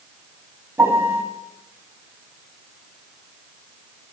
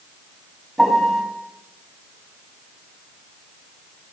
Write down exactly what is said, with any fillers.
(no speech)